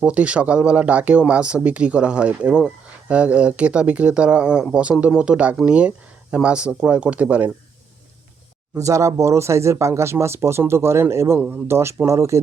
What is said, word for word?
প্রতি সকালবেলা ডাকেও মাছ বিক্রি করা হয় এবং ক্রেতা বিক্রেতারা পছন্দ মতো ডাক নিয়ে মাছ ক্রয় করতে পারেন। যারা বড় সাইজের পাঙ্গাস মাছ পছন্দ করেন এবং দশ পনেরো কেজি